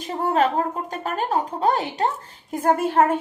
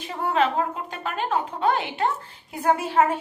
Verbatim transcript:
হিসেবেও ব্যবহার করতে পারেন, অথবা এটা হিজাবি হার